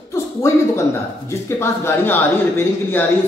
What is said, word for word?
तो कोई भी दुकानदार जिसके पास गाड़ियां आ रही है, रिपेयरिंग के लिए आ रही है,